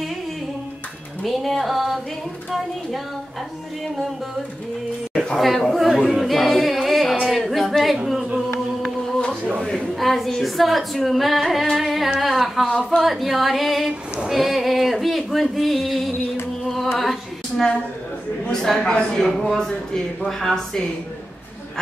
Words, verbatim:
Mine avin kaniya emrim budi Kabulune guzbedu Aziz saçuma hafad yare vi gundi Bu sergâti, bu hazreti, bu hasi